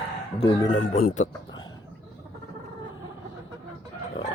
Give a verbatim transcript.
dulo ng buntot.